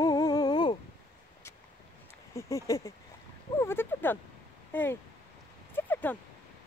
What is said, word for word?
Oeh, Oeh, wat heb ik dan? Hé, hey, wat heb ik dan?